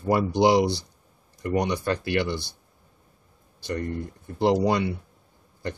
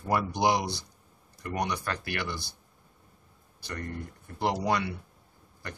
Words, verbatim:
one blows, it won't affect the others. So you, if you blow one, like